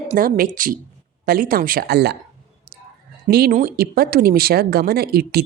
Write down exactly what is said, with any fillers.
ಪ್ರಯತ್ನ ಮೆಚ್ಚಿ ಫಲಿತಾಂಶ ಅಲ್ಲ. ನೀನು ಇಪ್ಪತ್ತು ನಿಮಿಷ ಗಮನ ಇಟ್ಟಿದ್ದು